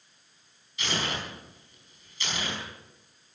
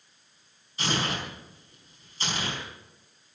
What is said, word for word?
(no speech)